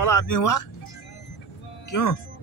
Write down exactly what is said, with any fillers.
वाला आदमी हुआ क्यों?